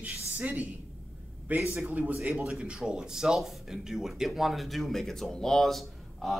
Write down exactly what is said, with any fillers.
Each city basically was able to control itself and do what it wanted to do, make its own laws. Uh,